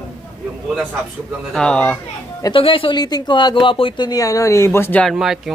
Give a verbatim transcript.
Yung una subscope lang na dalawa. Uh, ito guys, ulitin ko ha, gawa po ito ni ano ni Boss John Mark.